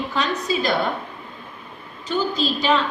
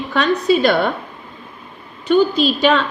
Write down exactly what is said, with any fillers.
consider two theta